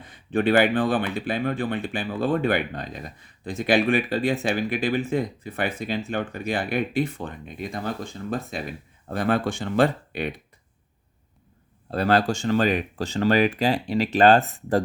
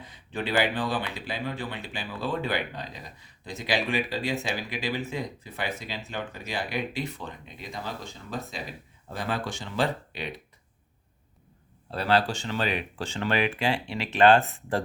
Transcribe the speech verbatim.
जो डिवाइड में होगा मल्टीप्लाई में, और जो मल्टीप्लाई में होगा वो डिवाइड में आ जाएगा। तो इसे कैलकुलेट कर दिया सेवन के टेबल से, फिर फाइव से कैंसिल आउट करके आ गया एट्टी फोर हंड्रेड। ये था हमारा क्वेश्चन नंबर सेवन। अब हमारा क्वेश्चन नंबर एट। अब हमारा question number eight. Question number eight क्या है? इन ए क्लास द